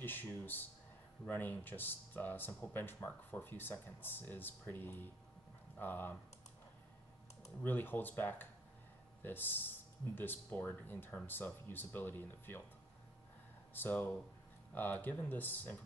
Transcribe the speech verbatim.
issues, running just uh, simple benchmark for a few seconds is pretty, um, really holds back this this board in terms of usability in the field. So uh, given this information,